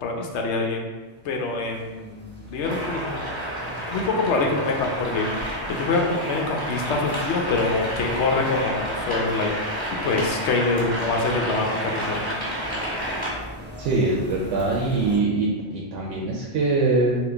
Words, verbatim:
para mí estaría bien, pero en Liverpool muy poco probable que no tenga, porque el que juega como mediocampista ofensivo, pero que corre como Fortnite, pues Keylor no va a ser el trabajo que hace. Sí, es verdad, y, y, y también es que